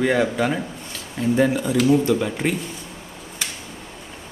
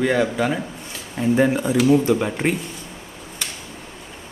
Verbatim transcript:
we have done it, and then remove the battery.